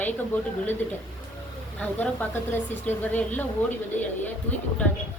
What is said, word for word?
மயக்கம் போட்டு விழுந்துட்டேன். அதுக்கப்புறம் பக்கத்தில் சிஸ்டர் வர எல்லாம் ஓடி வந்து ஏன் தூக்கி விட்டாங்க.